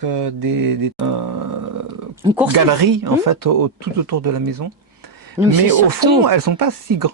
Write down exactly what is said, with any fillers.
euh, des, des euh, galeries en mmh. fait au, tout autour de la maison. Mais, Mais au fond, elles sont pas si grandes.